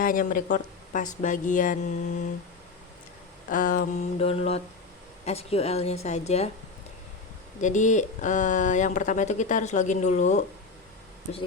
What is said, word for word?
hanya merecord pas bagian um, download S Q L-nya saja. Jadi uh, yang pertama itu kita harus login dulu.